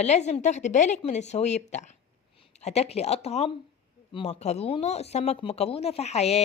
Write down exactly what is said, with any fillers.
لازم تاخدي بالك من السوي بتاعها. هتاكلي اطعم مكرونه سمك مكرونه في حياتك.